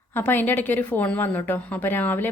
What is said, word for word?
അപ്പോൾ അതിൻ്റെ ഇടയ്ക്ക് ഒരു ഫോൺ വന്നു കേട്ടോ. അപ്പോൾ രാവിലെ